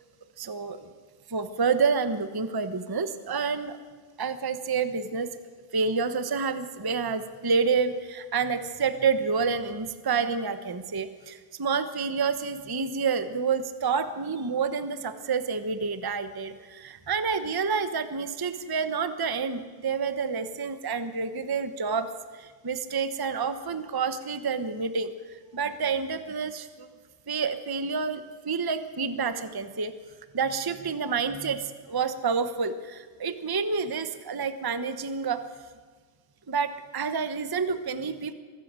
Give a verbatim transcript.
So for further, I'm looking for a business, and if I say a business, failures also have has played a, an accepted role and inspiring. I can say small failures is easier. Roles taught me more than the success every day that I did. And I realized that mistakes were not the end, they were the lessons and regular jobs, mistakes, and often costly than limiting. But the entrepreneurs fa- failure feel like feedbacks, I can say. That shift in the mindsets was powerful. It made me risk like managing, uh, but as I listened to many people